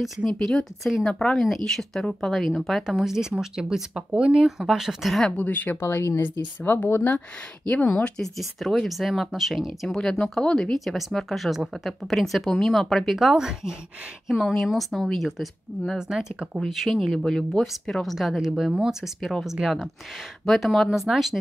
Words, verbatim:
длительный период и целенаправленно ищет вторую половину. Поэтому здесь можете быть спокойны. Ваша вторая будущая половина здесь свободна. И вы можете здесь строить взаимоотношения. Тем более одно колода, видите, восьмерка жезлов. Это по принципу мимо пробегал и, и молниеносно увидел. То есть, знаете, как увлечение, либо любовь с первого взгляда, либо эмоции с первого взгляда. Поэтому однозначно